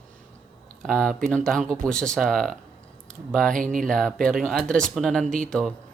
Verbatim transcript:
Uh, pinuntahan ko po siya sa bahay nila, pero yung address po na nandito